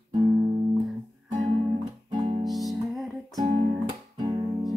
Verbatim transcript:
I won't shed a tear.